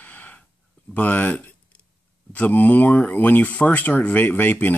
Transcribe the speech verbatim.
But the more, when you first start va- vaping